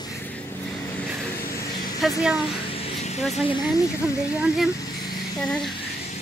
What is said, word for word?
Hopefully y'all, you guys want to get mad at me because I'm videoing him.